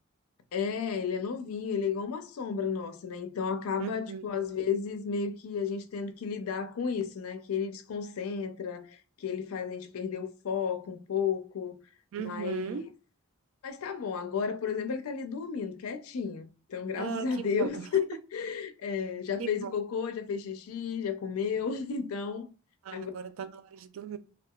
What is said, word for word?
É, ele é novinho, ele é igual uma sombra nossa, né? Então acaba, tipo, Uhum. às vezes meio que a gente tendo que lidar com isso, né? Que ele desconcentra, que ele faz a gente perder o foco um pouco, mas, Uhum. mas tá bom. Agora, por exemplo, ele tá ali dormindo, quietinho. Então, graças Ah, a que Deus, bom. é, já Que fez o bom. cocô, já fez xixi, já comeu, então Ah, agora agora tá na hora de dormir.